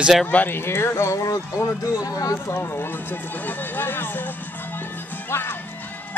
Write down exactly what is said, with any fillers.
Is everybody here? No, I want to I want to do it on my new phone. I want to take a look at it. Wow.